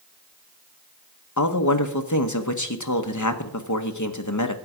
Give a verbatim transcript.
All the wonderful things of which he told had happened before he came to the meadow.